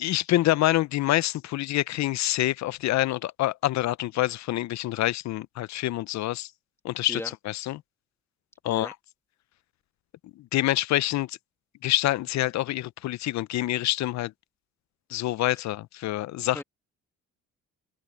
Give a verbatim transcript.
Ich bin der Meinung, die meisten Politiker kriegen safe auf die eine oder a andere Art und Weise von irgendwelchen reichen halt Firmen und so was Ja, Unterstützung, weißt du? Und ja. dementsprechend gestalten sie halt auch ihre Politik und geben ihre Stimmen halt so weiter für Sachen.